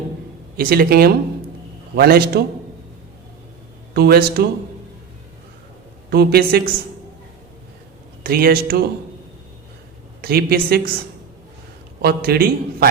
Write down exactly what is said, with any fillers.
इसे लिखेंगे हम one H two, to H two, to P six, three H two, three P six और three D five.